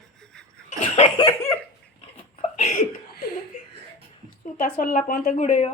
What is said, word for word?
Tú estás sola, ponte gureo.